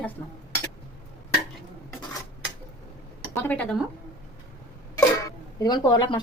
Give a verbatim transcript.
మూత పెట్టేద్దాము. ఇదిగోండి కూరలకు